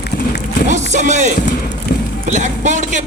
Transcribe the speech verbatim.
उस समय black board के